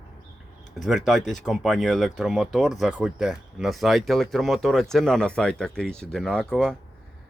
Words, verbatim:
Звертайтесь в компанію Електромотор, заходьте на сайт Електромотора. Ціна на сайтах скрізь одинакова.